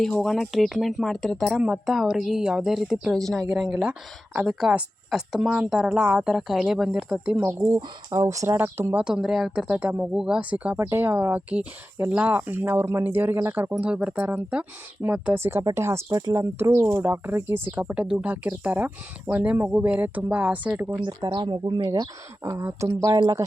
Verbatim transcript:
ಹೋಗೋಣ ಟ್ರೀಟ್ಮೆಂಟ್ ಮಾಡ್ತಿರ್ತಾರೆ ಮತ್ತು ಅವ್ರಿಗೆ ಯಾವುದೇ ರೀತಿ ಪ್ರಯೋಜನ ಆಗಿರೋಂಗಿಲ್ಲ. ಅದಕ್ಕೆ ಅಸ್ ಅಸ್ತಮಾ ಅಂತಾರಲ್ಲ ಆ ಥರ ಕಾಯಿಲೆ ಬಂದಿರ್ತೈತಿ. ಮಗು ಉಸಿರಾಡೋಕೆ ತುಂಬ ತೊಂದರೆ ಆಗ್ತಿರ್ತೈತಿ. ಆ ಮಗುಗೆ ಸಿಕ್ಕಾಪಟ್ಟೆ ಆಕಿ ಎಲ್ಲ ಅವ್ರ ಮನೆ ದೇವರಿಗೆಲ್ಲ ಕರ್ಕೊಂಡು ಹೋಗಿ ಬರ್ತಾರಂತ. ಮತ್ತು ಸಿಕ್ಕಾಪಟ್ಟೆ ಹಾಸ್ಪಿಟ್ಲ್ ಅಂತೂ ಡಾಕ್ಟ್ರಿಗೆ ಸಿಕ್ಕಾಪಟ್ಟೆ ದುಡ್ಡು ಹಾಕಿರ್ತಾರೆ. ಒಂದೇ ಮಗು ಬೇರೆ ತುಂಬ ಆಸೆ ಇಟ್ಕೊಂಡಿರ್ತಾರೆ ಆ ಮಗು ಮೇಲೆ. ತುಂಬ ಎಲ್ಲ ಕಷ್ಟ